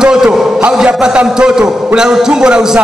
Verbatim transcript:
mtoto, haujapata mtoto, una utumbo na uzao.